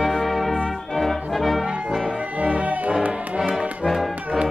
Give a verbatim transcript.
(no speech)